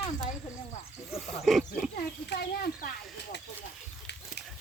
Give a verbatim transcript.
ไปคนยังว่าอยากกินใจแน่นตายบอกคนว่า